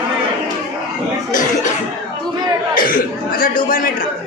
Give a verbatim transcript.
अच्छा डूबन में